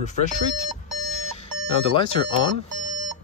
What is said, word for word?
refresh rate. Now the lights are on.